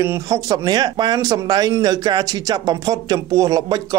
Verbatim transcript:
หกสิบเนี้ยบ้านสำได้ในการชี้จับบำพดจำปัวหลบใบก